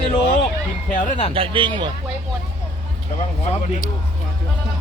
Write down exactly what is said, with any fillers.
กิโลกินแคลได้นั่นจากดิ้งวะระวังหัวดิ้ง